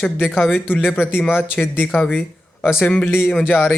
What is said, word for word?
देखावे, तुल्य प्रतिमा, छेद देखावे, असेंब्ली म्हणजे आर